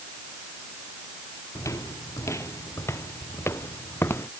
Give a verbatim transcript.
(no speech)